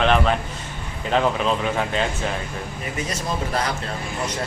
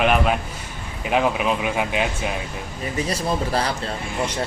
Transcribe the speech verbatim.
pengalaman, kita ngobrol-ngobrol santai aja gitu. Intinya semua bertahap ya, proses